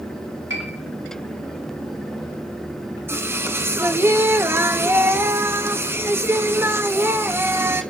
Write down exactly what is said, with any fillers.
So here I am, it's in my hand.